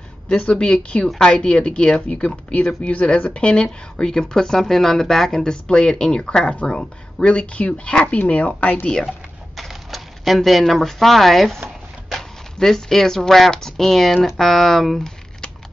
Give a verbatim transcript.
this would be a cute idea to give. You can either use it as a pendant, or you can put something on the back and display it in your craft room. Really cute Happy Mail idea. And then number five, this is wrapped in um,